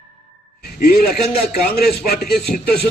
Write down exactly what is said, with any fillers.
ఈ రకంగా కాంగ్రెస్ పార్టీకి చిత్తశుద్ధి